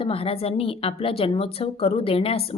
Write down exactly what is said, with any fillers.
तर महाराजांनी आपला जन्मोत्सव करू देण्यास